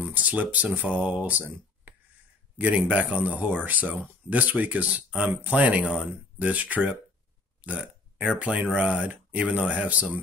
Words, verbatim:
slips and falls and getting back on the horse. So this week is, I'm planning on this trip, the airplane ride, even though I have some